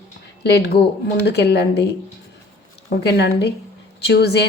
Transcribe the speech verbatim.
Let go, ముందుకెళ్ళండి. ఓకేనా అండి. Choose a